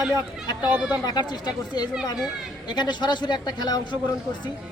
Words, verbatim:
আমি একটা অবদান রাখার চেষ্টা করছি, এই জন্য আমি এখানে সরাসরি একটা খেলায় অংশগ্রহণ করছি।